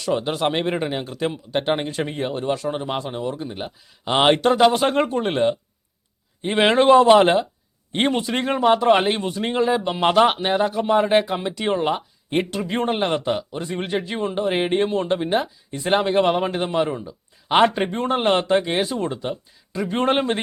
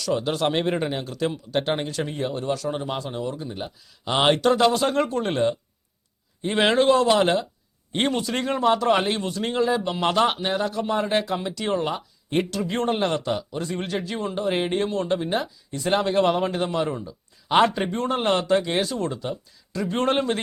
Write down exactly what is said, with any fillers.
വർഷം എത്ര സമയം പീരീഡാണ്, ഞാൻ കൃത്യം തെറ്റാണെങ്കിൽ ക്ഷമിക്കുക, ഒരു വർഷമാണ് ഒരു മാസമാണ് ഓർക്കുന്നില്ല, ഇത്ര ദിവസങ്ങൾക്കുള്ളിൽ ഈ വേണുഗോപാൽ ഈ മുസ്ലിങ്ങൾ മാത്രം അല്ല, ഈ മുസ്ലിങ്ങളുടെ മത നേതാക്കന്മാരുടെ കമ്മിറ്റിയുള്ള ഈ ട്രിബ്യൂണലിനകത്ത് ഒരു സിവിൽ ജഡ്ജിയും ഉണ്ട്, ഒരു എ ഡി എമ്മും ഉണ്ട്, പിന്നെ ഇസ്ലാമിക മതപണ്ഡിതന്മാരും ഉണ്ട്. ആ ട്രിബ്യൂണലിനകത്ത് കേസ് കൊടുത്ത് ട്രിബ്യൂണലും വിധി